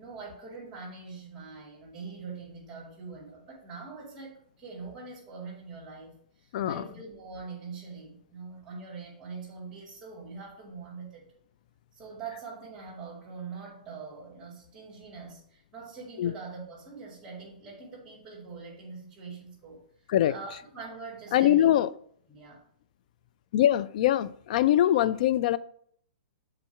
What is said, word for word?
no, I couldn't manage my you know daily routine without you and all. But now it's like, okay, no one is permanent in your life. Life Uh, will go on eventually, you know, on your own, on its own base. So you have to move on with it. So that's something I have outgrown. Not uh, you know stinginess, not sticking to the other person, just letting letting the people go, letting the situations go. Uh, correct. One word, just And you letting. know, Yeah. yeah, yeah. And you know, one thing that